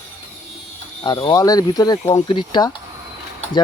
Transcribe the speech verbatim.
আর ওয়ালের ভিতরে কংক্রিটটা